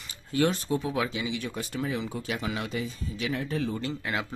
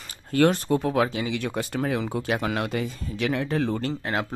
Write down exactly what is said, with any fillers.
your scope of work यानी कि जो कस्टमर है उनको क्या करना होता है, जनरेट लोडिंग एंड अपलोड